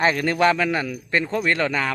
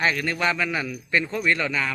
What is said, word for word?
ไอ้ก็นึกว่ามันนั่นเป็นโควิดแล้วนะ